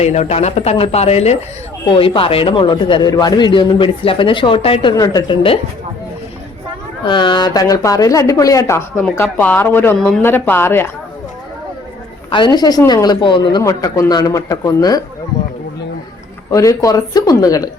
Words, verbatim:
ാണ് അപ്പൊ തങ്ങൾപ്പാറയില് പോയി പാറയുടെ മുകളിലോട്ട് കയറി. ഒരുപാട് വീഡിയോ ഒന്നും പിടിച്ചില്ല, അപ്പൊ ഞാൻ ഷോർട്ടായിട്ട് ഒരെണ്ണം ഇട്ടിട്ടുണ്ട്. തങ്ങൾപ്പാറയിൽ അടിപൊളിയാട്ടോ. നമുക്ക് ആ പാറ ഒരു ഒന്നൊന്നര പാറയാ. അതിനുശേഷം ഞങ്ങൾ പോകുന്നത് മൊട്ടക്കുന്നാണ്. മൊട്ടക്കുന്ന് ഒരു കുറച്ച് കുന്നുകൾ